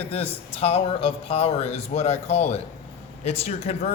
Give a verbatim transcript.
This tower of power is what I call it. It's your conversion.